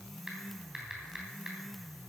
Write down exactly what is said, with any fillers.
(no speech)